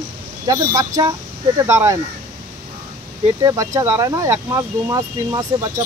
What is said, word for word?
যাদের বাচ্চা পেটে দাঁড়ায় না, পেটে বাচ্চা দাঁড়ায় না, এক মাস দু মাস তিন মাসে বাচ্চা